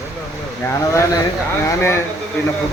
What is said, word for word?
ഞാനതാണ് ഞാൻ പിന്നെ